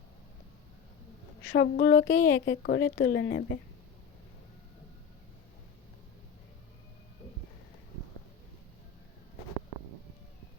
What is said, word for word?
সবগুলোকেই এক এক করে তুলে নেবে।